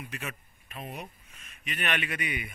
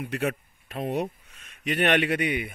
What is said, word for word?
विकट ठाउँ हो। यो चाहिँ अलिकति